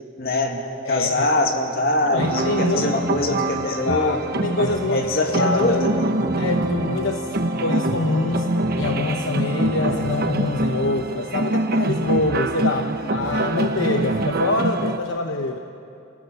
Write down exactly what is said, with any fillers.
né, casar, as vantagens, um quer fazer uma coisa, outro quer fazer outra. É desafiador também. É, muitas coisas comuns em algumas famílias não comuns em outras, sabe? Aqueles bolos, sei lá, a manteiga fica fora da geladeira.